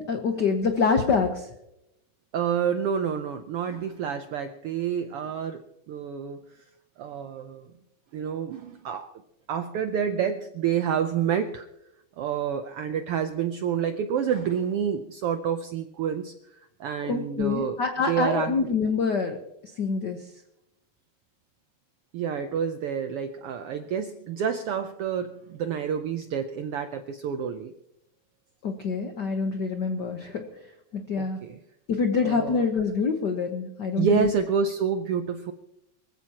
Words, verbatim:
Uh, okay, the flashbacks. Uh, no, no, no, not the flashback. They are, uh, uh, you know, uh, after their death, they have met, uh, and it has been shown like it was a dreamy sort of sequence, and Okay, uh, I, I, they I are don't act. remember seeing this. Yeah, it was there. Like uh, I guess just after the Nairobi's death, in that episode only. Okay, I don't really remember. But yeah, Okay. if it did happen Uh, and it was beautiful, then I don't really. yes, it was so beautiful.